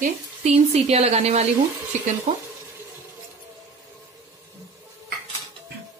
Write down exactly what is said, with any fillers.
के तीन सीटियां लगाने वाली हूँ चिकन को।